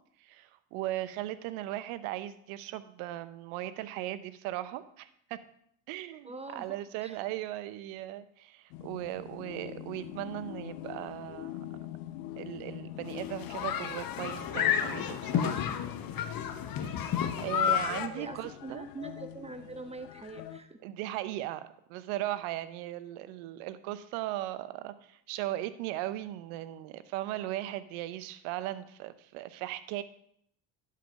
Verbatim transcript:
وخلت ان الواحد عايز يشرب مية الحياة دي بصراحة. اوه. علشان ايوه ي... و... و... ويتمنى ان يبقى ال... البني ادم كده جواه كويس زي ما حبيته بصراحة. آه عندي دي اصلا قصة. مهمة يكون عندنا مية حياة. دي حقيقة بصراحة، يعني ال ال القصة شوقتني قوي ان إن فاهمة الواحد يعيش فعلا في, في, في حكاية